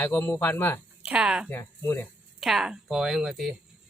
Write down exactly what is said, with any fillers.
ก็มูพันมาค่ะเนี่ยมูเนี่ยค่ะพอเองก็ตี